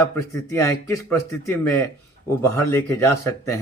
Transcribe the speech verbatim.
परिस्थितियां हैं, किस परिस्थिति में वो बाहर लेके जा सकते हैं।